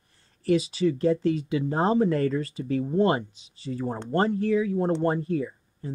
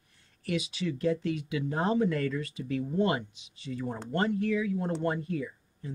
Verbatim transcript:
is to get these denominators to be ones. So you want a one here, you want a one here.